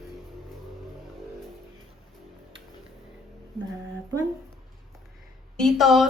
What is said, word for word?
Mahapon. Dito